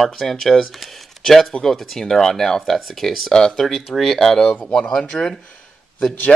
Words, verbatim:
Mark Sanchez. Jets, we'll go with the team they're on now if that's the case. Uh, thirty-three out of one hundred. The Jets.